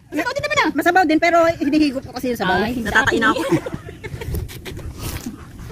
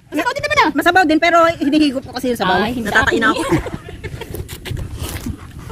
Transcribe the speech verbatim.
Masabaw din naman ah. Masabaw din pero hinihigop ko kasi yung sabaw. Ay, natakain ako.